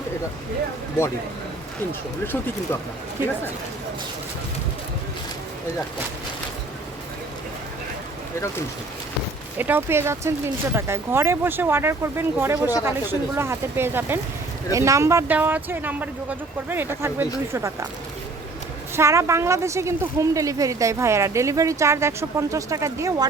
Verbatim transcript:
এটা বডি তিনশো সত্যি কিন্তু আপনার ঠিক আছে। এই যে একটা এটাও তিনশো, এটাও পেয়ে যাচ্ছেন তিনশো টাকায়। ঘরে বসে অর্ডার করবেন, ঘরে বসে কালেকশনগুলো হাতে পেয়ে যাবেন। এই নাম্বার দেওয়া আছে, এই নাম্বারে যোগাযোগ করবেন। এটা থাকবে দুইশো টাকা। সারা বাংলাদেশে কিন্তু হোম ডেলিভারি দেয় ভাইয়ারা। ডেলিভারি চার্জ একশো পঞ্চাশ টাকা দিয়ে